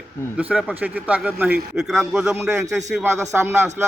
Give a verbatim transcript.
दुसऱ्या पक्षाची ताकद नाही. विक्रांत गोजमगुंडे यांच्याशी माझा सामना असला